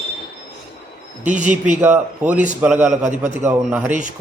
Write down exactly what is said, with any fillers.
డీజీపీగా police బలగాలకు అధిపతిగా ఉన్న హరీష్